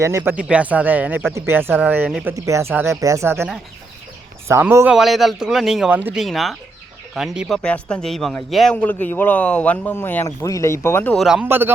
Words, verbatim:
என்னை பற்றி பேசாத என்னை பற்றி பேசாத என்னை பற்றி பேசாத பேசாதேன்னு சமூக வலைதளத்துக்குள்ளே நீங்கள் வந்துட்டிங்கன்னா கண்டிப்பாக பேசத்தான் செய்வாங்க. ஏன் உங்களுக்கு இவ்வளோ வன்மம் எனக்கு புரியல. இப்போ வந்து ஒரு ஐம்பது